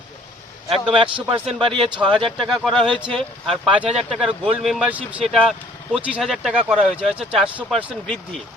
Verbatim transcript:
একদম একশো পার্সেন্ট বাড়িয়ে ছ হাজার টাকা করা হয়েছে। আর পাঁচ হাজার টাকার গোল্ড মেম্বারশিপ সেটা পঁচিশ হাজার টাকা করা হয়েছে, হচ্ছে চারশো পার্সেন্ট বৃদ্ধি।